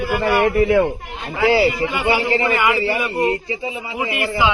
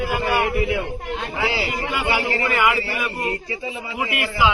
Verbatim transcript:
rate లేవు అంటే